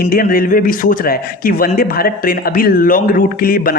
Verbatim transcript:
Indian railway भी सोच रहा है कि वंदे भारत ट्रेन अभी लॉन्ग रूट के लिए बना